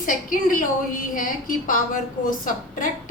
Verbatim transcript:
second law ही है कि power को सब्ट्रैक्ट